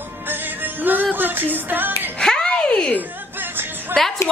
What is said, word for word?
Look what you started. Hey! That's